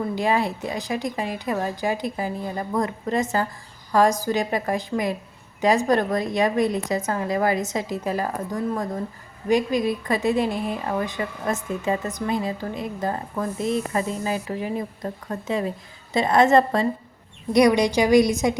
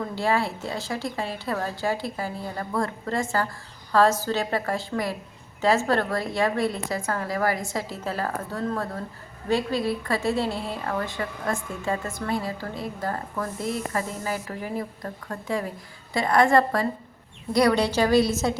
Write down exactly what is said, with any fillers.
कुंडी आहे ती अशा ठिकाणी ठेवा ज्या ठिकाणी याला भरपूर असा हा सूर्यप्रकाश मिळेल। त्याचबरोबर या वेलीच्या चांगल्या वाढीसाठी त्याला अधूनमधून वेगवेगळी खते देणे हे आवश्यक असते। त्यातच महिन्यातून एकदा कोणतेही एखादे नायट्रोजनयुक्त खत द्यावे। तर आज आपण घेवड्याच्या वेलीसाठी